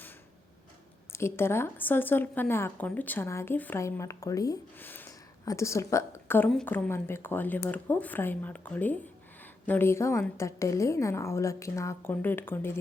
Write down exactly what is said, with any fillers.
ಈ ಥರ ಸ್ವಲ್ಪ ಸ್ವಲ್ಪನೇ ಹಾಕ್ಕೊಂಡು ಚೆನ್ನಾಗಿ ಫ್ರೈ ಮಾಡ್ಕೊಳ್ಳಿ. ಅದು ಸ್ವಲ್ಪ ಕರುಮ್ ಕರುಮ್ ಅನ್ನಬೇಕು, ಅಲ್ಲಿವರೆಗೂ ಫ್ರೈ ಮಾಡ್ಕೊಳ್ಳಿ. ನೋಡಿ, ಈಗ ಒಂದು ತಟ್ಟೆಯಲ್ಲಿ ನಾನು ಅವಲಕ್ಕಿನ ಹಾಕ್ಕೊಂಡು ಇಟ್ಕೊಂಡಿದ್ದೀನಿ.